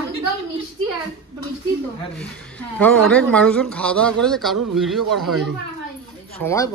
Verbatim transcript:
একদম মিষ্টি আর মিষ্টি তো। হ্যাঁ অনেক মানুষজন খাওয়া দাওয়া করেছে, কারোর ভিডিও করা হয়নি, সময়